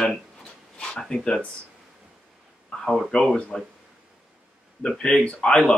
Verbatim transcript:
And I think that's how it goes. Like, the pigs, I love